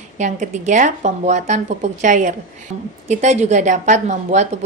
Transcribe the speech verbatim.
Yang ketiga, pembuatan pupuk cair. Kita juga dapat membuat pupuk